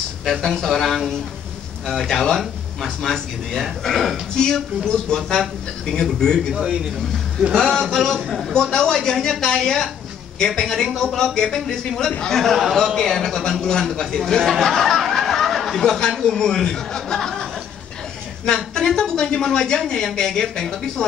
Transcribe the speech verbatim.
Datang seorang uh, calon mas-mas gitu ya, cium terus botak, tinggi gede gitu. Oh, ini uh, kalau mau tahu wajahnya kayak Gepeng, ada yang tahu pelawak Gepeng di Sri Mulat? Oke, okay, anak delapan puluhan tuh pasti. Terus dibakan umur. Nah, ternyata bukan cuma wajahnya yang kayak Gepeng, tapi suara